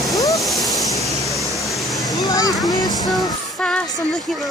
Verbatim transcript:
Life moves so fast. I'm looking at the